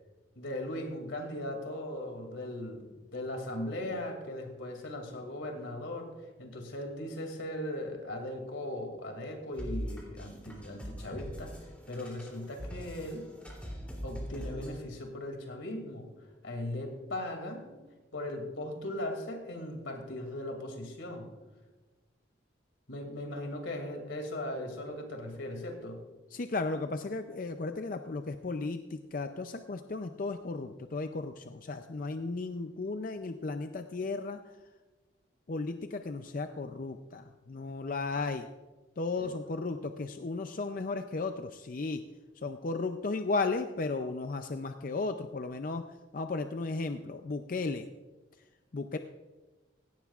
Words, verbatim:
de Luis, un candidato del, de la Asamblea que después se lanzó a gobernador. Entonces él dice ser adeco, adeco y anti, antichavista, pero resulta que él obtiene beneficio por el chavismo. A él le paga por el postularse en partidos de la oposición. Me, me imagino que es eso, a eso a lo que te refieres, ¿cierto? Sí, claro, lo que pasa es que eh, acuérdate que la- lo que es política, toda esa cuestión, es, todo es corrupto, todo hay corrupción. O sea, no hay ninguna en el planeta Tierra política que no sea corrupta. No la hay. Todos son corruptos. Que unos son mejores que otros. Sí, son corruptos iguales, pero unos hacen más que otros. Por lo menos, vamos a ponerte un ejemplo. Bukele. Bukele